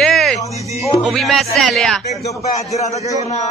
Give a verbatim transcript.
ਉਹ ਵੀ ਮੈਂ ਸਹਿ ਲਿਆ।